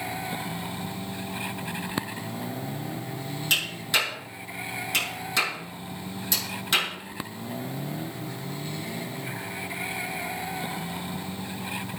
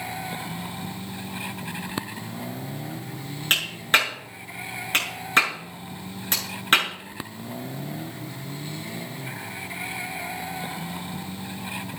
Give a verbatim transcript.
(no speech)